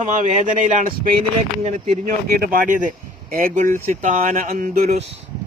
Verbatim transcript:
ആ വേദനയിലാണ് സ്പെയിനിലേക്ക് ഇങ്ങനെ തിരിഞ്ഞു നോക്കിയിട്ട് പാടിയത് ഏ ഗുൽസിത്താന അന്ദുലുസ്.